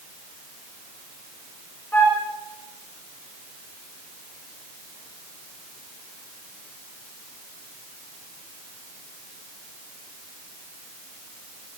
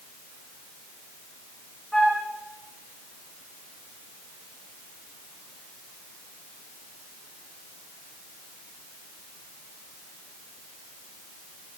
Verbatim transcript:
(no speech)